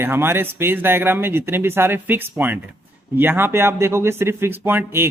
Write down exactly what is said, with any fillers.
हमारे space diagram में जितने भी सारे फिक्स पॉइंट है, यहाँ पे आप देखोगे सिर्फ फिक्स पॉइंट एक